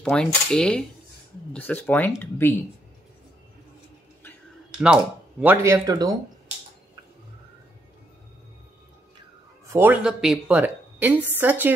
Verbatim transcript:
point A, this is point B. Now what we have to do, fold the paper in such a